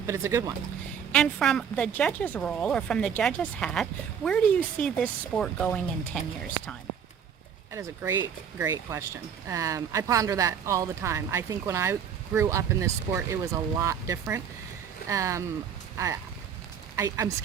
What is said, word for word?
but it's a good one. And from the judge's role, or from the judge's hat, where do you see this sport going in ten years' time? That is a great, great question. Um, I ponder that all the time. I think when I grew up in this sport, it was a lot different. Um, I, I, I'm scared